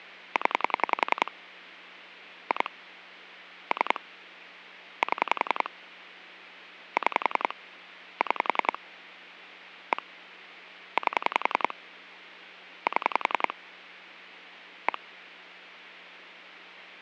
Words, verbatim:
(no speech)